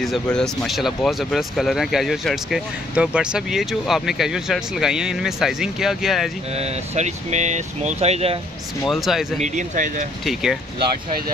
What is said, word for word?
ज़बरदस्त माशाल्लाह, बहुत ज़बरदस्त कलर हैं कैजुअल शर्ट्स के। तो बट साहब ये जो आपने कैजुअल शर्ट्स लगाई हैं इनमें साइजिंग क्या क्या है जी? सर इसमें स्मॉल साइज़ है, स्मॉल साइज़ है, मीडियम साइज़ है, ठीक है, लार्ज साइज़ है।